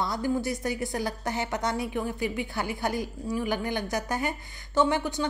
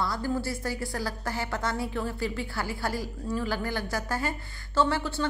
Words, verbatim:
बाद भी मुझे इस तरीके से लगता है, पता नहीं क्यों फिर भी खाली खाली यूँ लगने लग जाता है। तो मैं कुछ ना